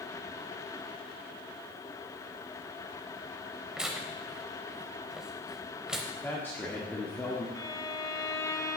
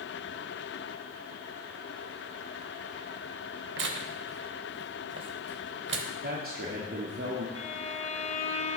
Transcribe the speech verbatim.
Baxter had been filmed